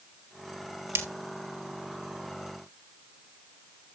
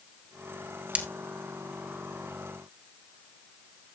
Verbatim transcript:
(no speech)